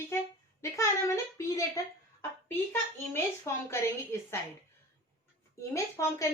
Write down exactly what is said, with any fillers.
ठीक है, लिखा है ना मैंने पी लेटर। अब पी का इमेज फॉर्म करेंगे इस साइड। इमेज फॉर्म करने